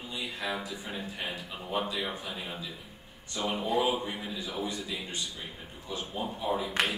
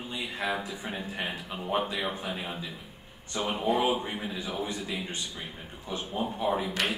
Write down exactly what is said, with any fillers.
have different intent on what they are planning on doing. So an oral agreement is always a dangerous agreement because one party may